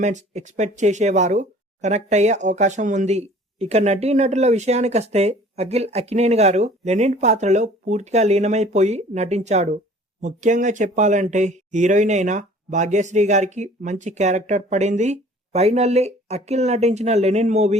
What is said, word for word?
Comments expect చేసేవారు connect అయ్యే అవకాశం ఉంది. ఇక నటీనటుల విషయానికి వస్తే అఖిల్ అక్కినేని గారు లెనిన్ పాత్రలో పూర్తిగా లీనమైపోయి నటించాడు. ముఖ్యంగా చెప్పాలంటే హీరోయిన్ అయిన భాగ్యశ్రీ గారికి మంచి క్యారెక్టర్ పడింది. ఫైనల్లీ అఖిల్ నటించిన లెనిన్ మూవీ